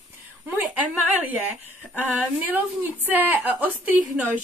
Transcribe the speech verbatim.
Můj Email je uh, milovnice uh, ostrých nožů.